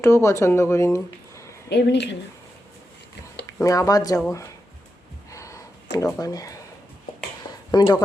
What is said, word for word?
একটুও পছন্দ করিনি। এমনি খেলা আমি আবার যাব দোকানে। আমি দোকান